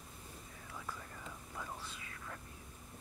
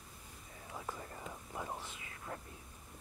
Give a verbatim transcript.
It looks like a little shrimpy